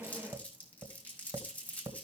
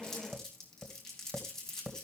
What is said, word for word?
(no speech)